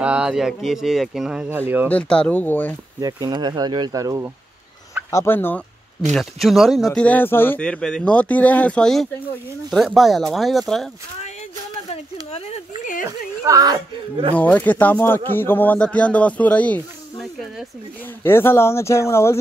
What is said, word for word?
Ah, de aquí sí, de aquí no se salió. Del tarugo, eh. De aquí no se salió el tarugo. Ah, pues no. Mira, Chunori, no, no tires sirve, eso ahí. No, sirve, no tires eso ahí. Re, vaya, la vas a ir a traer. Ay, Jonathan, Chunori, no tires eso ahí. No, es que estamos aquí, ¿cómo van dateando basura ahí? Me quedé sin vino. Esa la van a echar en una bolsa.